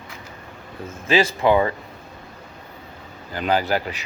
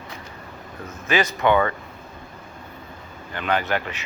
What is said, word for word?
This part, I'm not exactly sure.